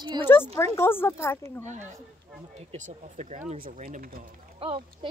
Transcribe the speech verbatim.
We just sprinkles the packing on it. I'm gonna pick this up off the ground. There's a random dog. Oh,